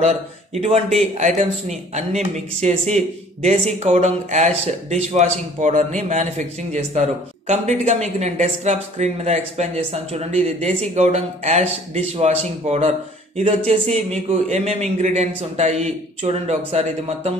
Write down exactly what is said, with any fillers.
Powder ఇటువంటి items ని అన్ని మిక్స్ చేసి దేశీ cow dung ash dish washing powder ని మ్యానుఫ్యాక్చరింగ్ చేస్తారు. కంప్లీట్ గా మీకు నేను డెస్క్టాప్ స్క్రీన్ మీద ఎక్స్ప్లెయిన్ చేస్తాను చూడండి. ఇది దేశీ cow dung ash dish washing powder. ఇది వచ్చేసి మీకు ఏమేమి ఇంగ్రీడియంట్స్ ఉంటాయి చూడండి ఒకసారి. ఇది మొత్తం